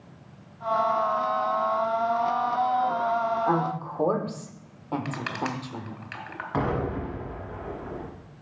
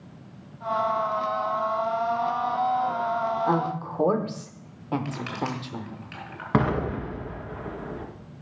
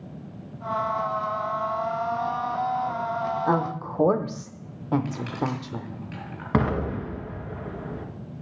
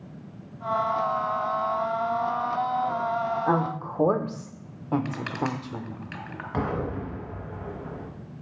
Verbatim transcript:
Of course, answered Thatcher.